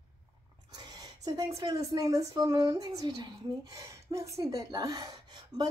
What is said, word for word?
So thanks for listening this full moon. Thanks for joining me. Merci d'être là. Bonne